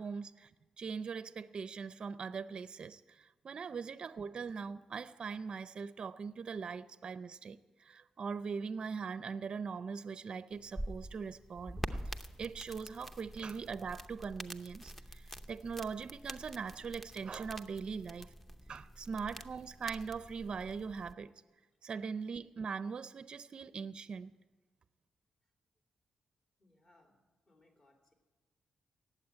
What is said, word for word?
homes change your expectations from other places? When I visit a hotel now, I find myself talking to the lights by mistake or waving my hand under a normal switch like it's supposed to respond. It shows how quickly we adapt to convenience. Technology becomes a natural extension of daily life. Smart homes kind of rewire your habits. Suddenly, manual switches feel ancient. Yeah. Oh my God.